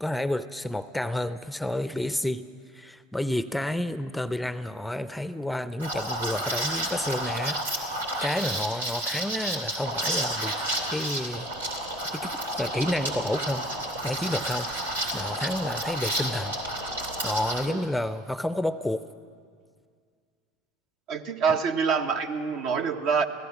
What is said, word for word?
có thể xê một cao hơn so với bê ét giê, bởi vì cái Inter Milan họ em thấy qua những trận vừa họ đấu với Barcelona, cái mà họ họ thắng là không phải là vì cái, cái, cái, cái kỹ năng của cầu thủ không, hay chiến lược không, mà họ thắng là thấy về tinh thần, họ giống như là họ không có bỏ cuộc. Anh thích a xê Milan mà anh nói được ra